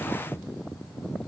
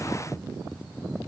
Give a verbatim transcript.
(no speech)